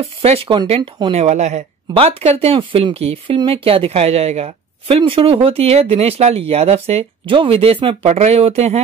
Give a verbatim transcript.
Fresh content होने वाला है। बात करते हैं फिल्म की, फिल्म में क्या दिखाया जाएगा। फिल्म शुरू होती है दिनेश लाल यादव से, जो विदेश में पढ़ रहे होते हैं